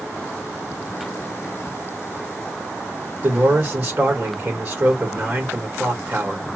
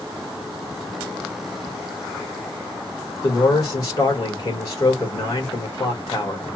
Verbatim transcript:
Dolorous and startling came the stroke of nine from the clock tower.